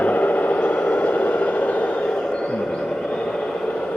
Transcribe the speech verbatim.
(no speech)